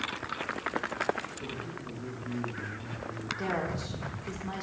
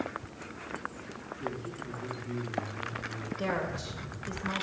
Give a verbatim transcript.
Garage is my